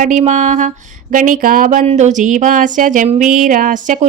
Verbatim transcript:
गणिकाबन्धुजीवास्य जम्बीरास्य